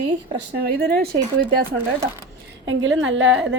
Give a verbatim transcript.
ഈ പ്രശ്നങ്ങൾ ഇതിന് ഷേപ്പ് വ്യത്യാസമുണ്ട് കേട്ടോ, എങ്കിലും നല്ല